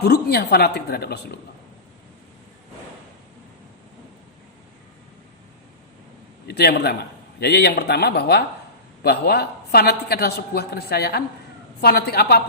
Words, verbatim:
buruknya fanatik terhadap Rasulullah. Itu yang pertama. Jadi yang pertama bahwa bahwa fanatik adalah sebuah keniscayaan. Fanatik apapun